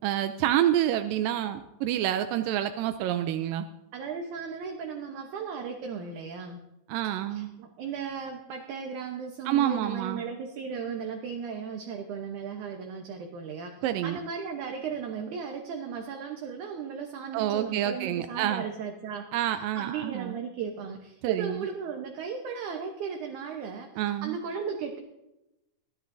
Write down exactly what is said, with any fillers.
அ சாந்து அப்டின்னா புரியல. அத கொஞ்சம் விளக்கமா சொல்ல முடியுங்களா? அதாவது சாந்துனா, இப்ப நம்ம மசாலா அரைக்கிறோம் இல்லையா? ஆ. இந்த பட்டை, கிராம்பு, சோம்பு இந்த மாரி ஆமாமாமா. மிளகு, சீரகம் இதெல்லாம் தேங்காய் எண்ணெய் வச்சு அரைப்போம்ல. மிளகாய் இதெல்லாம் வச்சு அரைப்போம் இல்லையா? சரிங்க. அந்த மாரி அந்த அரைக்கிறது நம்ம எப்படி அரைச்சு அந்த மசாலான்னு சொல்றது, அவங்கலாம் ஓ! சாந்துன்னு ஓகே, சொல்லுவாங்க. ஓகேங்க. குழம்புக்கு ஆ. சாந்து அரைச்சாச்சா? ஆ, ஆ, அப்படிங்கிற ஆஹ. மாரி கேட்பாங்க. இப்ப சரிங்க. உங்களுக்கு இந்த கைப்பட அரைக்கிறதுனால, ஆ. அந்த குழம்பு கெட்டு